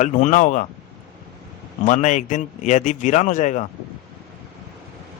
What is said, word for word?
ढूंढना होगा, वरना एक दिन यह द्वीप वीरान हो जाएगा।